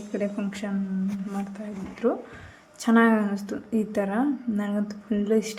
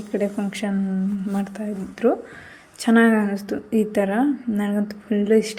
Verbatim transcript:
ಕಡೆ ಫಂಕ್ಷನ್ ಮಾಡ್ತಾಯಿದ್ರು. ಚೆನ್ನಾಗಿ ಅನ್ನಿಸ್ತು ಈ ಥರ. ನನಗಂತೂ ಫುಲ್ಲು ಇಷ್ಟ